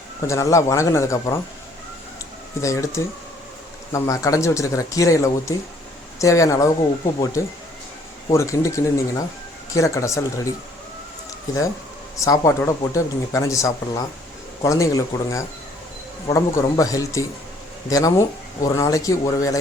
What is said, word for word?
கொஞ்சம் நல்லா வணங்கினதுக்கப்புறம் இதை எடுத்து நம்ம கடைஞ்சி வச்சுருக்கிற கீரையில் ஊற்றி தேவையான அளவுக்கு உப்பு போட்டு ஒரு கிண்டு கிண்டுனிங்கன்னா கீரை கடைசல் ரெடி. இதை சாப்பாட்டோடு போட்டு நீங்கள் பிணைஞ்சி சாப்பிட்லாம். குழந்தைங்களுக்கு கொடுங்க. உடம்புக்கு ரொம்ப ஹெல்த்தி. தினமும் ஒரு நாளைக்கு ஒரு வேளை